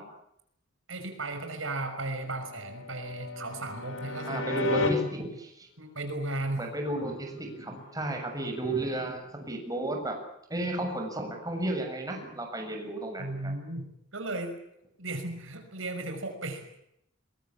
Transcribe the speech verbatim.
ไอ้ที่ไปพัทยาไปบางแสนไปเขาสามมุกเนี่ยก็คือไปดูโลจิสติกไปดูงานเหมือนไปดูโลจิสติกครับใช่ครับพี่ดูเรือสปีดโบ๊ทแบบเอ๊ะเขาขนส่งนักท่องเที่ยวยังไงนะเราไปเรียนรู้ตรงนั้นครับก็เลยเรียนเรียนไปถึงหกปี